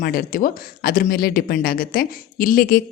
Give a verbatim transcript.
ಮಾಡಿರ್ತೀವೋ ಅದ್ರ ಮೇಲೆ ಡಿಪೆಂಡ್ ಆಗುತ್ತೆ. ಇಲ್ಲಿಗೆ